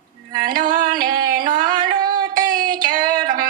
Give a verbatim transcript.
No, no, no.